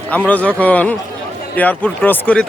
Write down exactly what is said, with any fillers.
আমরা যখন airport cross করি